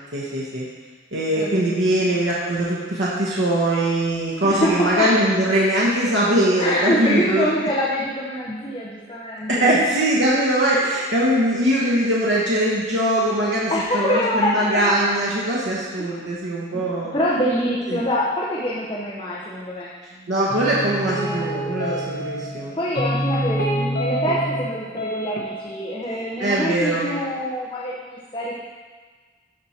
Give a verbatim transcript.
Sì, sì, sì. E quindi viene, mi racconta tutti i fatti suoi, cose che magari non vorrei neanche sapere, capito? Tu te la vedi come una zia, giustamente. Eh sì, capito? Poi capi io che mi devo reggere il gioco, magari se trovo qualche magagna, ceh cose assurde, sì, un po' Però è bellissimo, sì. da a parte che non ti annoi mai secondo me. No, quello è poco ma sicuro, quello è sicurissimo. Poi ultimamente nelle feste sembra di stare con gli amici, ehm, nei È momenti vero. più magari più seri